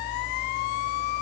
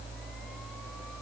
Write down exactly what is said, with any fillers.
(no speech)